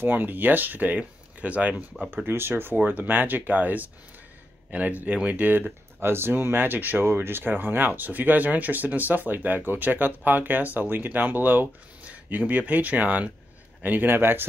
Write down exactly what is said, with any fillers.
formed yesterday, because I'm a producer for the Magic Guys, and I and we did a Zoom magic show where we just kind of hung out. So if you guys are interested in stuff like that, go check out the podcast. I'll link it down below. You can be a Patreon, and you can have access